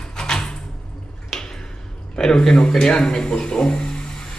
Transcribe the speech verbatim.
Pero que no crean, me costó.